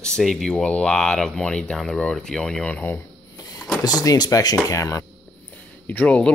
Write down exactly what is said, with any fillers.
save you a lot of money down the road if you own your own home. This is the inspection camera. You drill a little